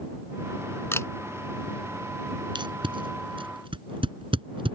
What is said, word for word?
(no speech)